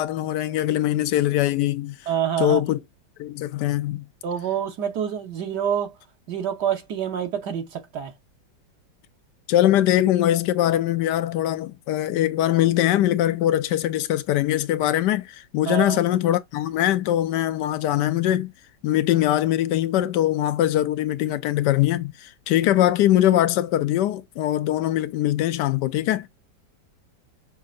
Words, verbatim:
बाद में हो जाएंगे, अगले महीने सैलरी आएगी हाँ हाँ तो हाँ। कुछ खरीद सकते हैं। तो वो उसमें तो जीरो जीरो कॉस्ट ईएमआई पे खरीद सकता है। चल मैं देखूंगा इसके बारे में भी यार थोड़ा, अ, एक बार मिलते हैं, मिलकर के और अच्छे से डिस्कस करेंगे इसके बारे में। मुझे ना हाँ असल में थोड़ा काम है तो मैं वहाँ जाना है मुझे, मीटिंग है आज मेरी कहीं पर, तो वहाँ पर ज़रूरी मीटिंग अटेंड करनी है। ठीक है, बाकी मुझे व्हाट्सअप कर दियो और दोनों मिल मिलते हैं शाम को, ठीक है।